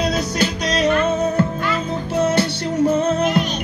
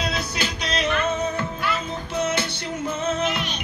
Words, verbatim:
decirte amo, parece un mal.